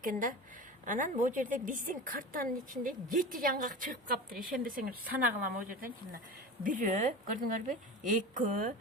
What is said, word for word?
Da анан бул жерде биздин картанын ичинде жети жаңгак чыгып калыптыр. Ишенбесеңер санагылам, о жерден чынында бирөө, көрдүңөрбү? экөө,